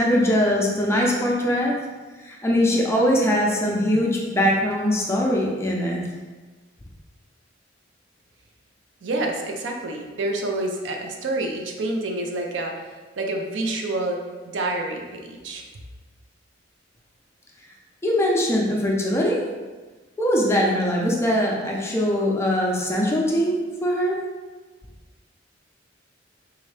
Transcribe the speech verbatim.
never just a nice portrait. I mean, she always has some huge background story in it. Yes, exactly. There's always a a story. Each painting is like a like a visual diary page. You mentioned infertility. What was that in her life? Was that actual uh, central theme for her?